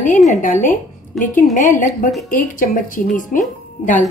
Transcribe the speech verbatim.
न डालें, लेकिन मैं लगभग एक चम्मच चीनी इसमें डाल